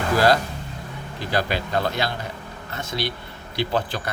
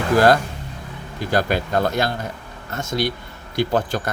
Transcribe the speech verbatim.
dua giga byte. Kalau yang asli di pojok